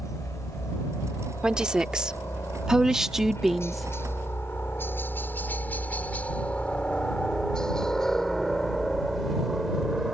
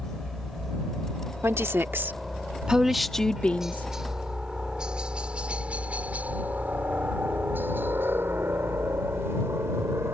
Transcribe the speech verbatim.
twenty-six. Polish stewed beans.